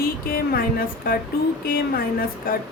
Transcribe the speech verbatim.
three के minus का to के माइनस का